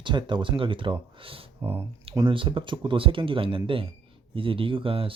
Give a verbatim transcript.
차였다고 생각이 들어. 어, 오늘 새벽 축구도 세 경기가 있는데 이제 리그가